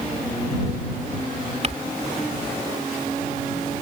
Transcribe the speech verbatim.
(no speech)